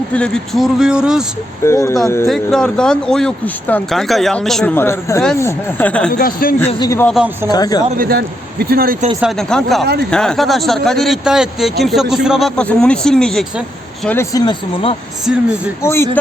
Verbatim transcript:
ile bir turluyoruz. Ee... Oradan tekrardan o yokuştan. Kanka yanlış numara. Navigasyon gezi gibi adamsın. Harbiden bütün haritayı saydın. Kanka yani, arkadaşlar Kadir iddia etti. Kimse kusura bakmasın, bunu silmeyeceksin. Söyle silmesin bunu. Silmeyecek. O iddia